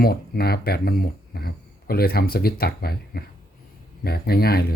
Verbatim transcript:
หมดนะแบตมันหมดนะครับก็เลยทำสวิตช์ตัดไว้นะครับแบบง่ายๆเลย